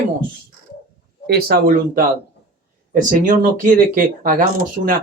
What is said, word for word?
esa voluntad. El Señor no quiere que hagamos una